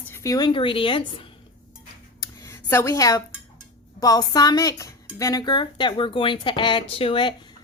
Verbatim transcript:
few ingredients. So we have balsamic vinegar that we're going to add to it.